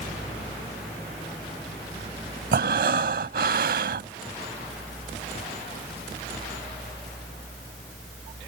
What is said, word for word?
(no speech)